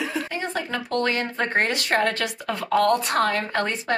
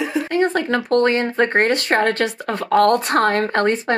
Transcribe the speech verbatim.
I think it's like Napoleon's the greatest strategist of all time, at least by